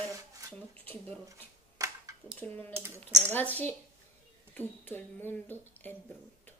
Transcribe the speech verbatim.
siamo tutti brutti. Tutto il mondo è brutto, ragazzi. Tutto il mondo è brutto.